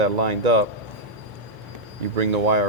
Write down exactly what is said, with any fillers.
that lined up, you bring the wire